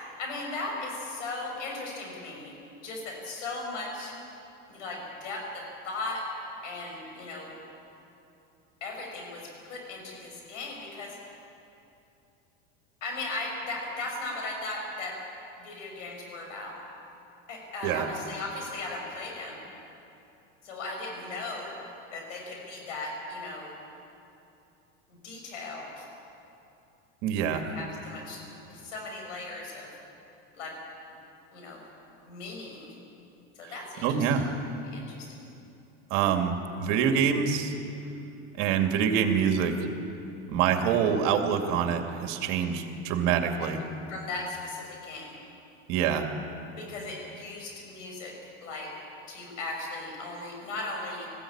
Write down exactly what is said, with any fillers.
I mean, that is so interesting to me. Just that so much, like, depth of thought and, you know, everything was put into this game because, I mean, I that, that's not what I thought that video games were about. I, I Yeah. honestly, obviously, I don't play them, so I didn't know that they could be that, you know, detailed and Yeah. have so much, so many layers of, like, you know, meaning. So that's Oh, yeah. interesting. Very interesting. Um, video games and video game music, my whole outlook on it has changed dramatically. From that specific game. Yeah. Because it used music, like, to actually only, not only